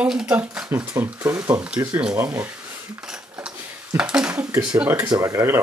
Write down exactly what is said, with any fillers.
Tonto. Tonto, tontísimo, vamos. Que sepa que se va a quedar grabado.